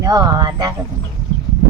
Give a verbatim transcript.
Ya, dah.